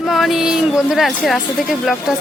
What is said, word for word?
morning বন্ধুরা, আজকে রাস্তা থেকে ব্লগটা